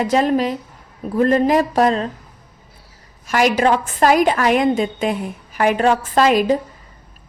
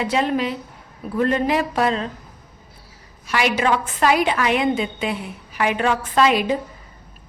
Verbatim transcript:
जल में घुलने पर हाइड्रोक्साइड आयन देते हैं। हाइड्रोक्साइड